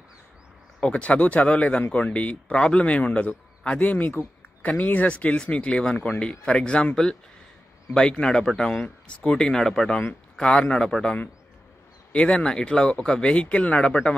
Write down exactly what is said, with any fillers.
ఒక చదువు చదవలేదనుకోండి ప్రాబ్లం ఏమి ఉండదు. అదే మీకు కనీస స్కిల్స్ మీకు లేవనుకోండి, ఫర్ ఎగ్జాంపుల్ బైక్ నడపటం, స్కూటీ నడపటం, కార్ నడపటం, ఏదైనా ఇట్లా ఒక వెహికల్ నడపటం